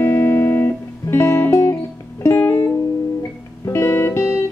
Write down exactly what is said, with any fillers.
(no speech)